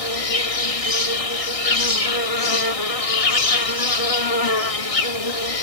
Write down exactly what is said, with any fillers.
(no speech)